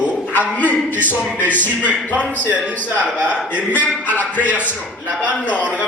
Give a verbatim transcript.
À nous qui sommes des humains. Et même à la création.